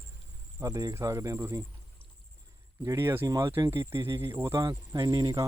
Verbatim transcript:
ਆ ਦੇਖ ਸਕਦੇ ਹੋ ਤੁਸੀਂ, ਜਿਹੜੀ ਅਸੀਂ ਮਲਚਿੰਗ ਕੀਤੀ ਸੀਗੀ ਉਹ ਤਾਂ ਇੰਨੀ ਨਹੀਂ